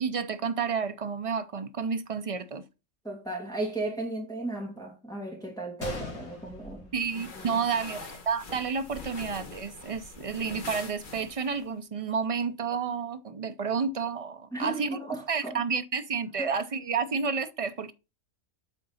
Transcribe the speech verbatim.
Y yo te contaré a ver cómo me va con, con mis conciertos. Total, ahí quedé pendiente de Nampa, a ver qué tal te va, como... Sí, no, dale, da- dale la oportunidad, es, es, es lindo y para el despecho en algún momento, de pronto, Ay, así no no. estés, también te sientes, así, así no lo estés, porque